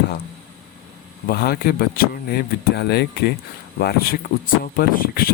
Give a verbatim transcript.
था। वहाँ के बच्चों ने विद्यालय के वार्षिक उत्सव पर शिक्षा